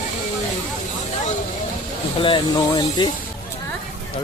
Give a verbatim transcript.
Ikhlas no ente.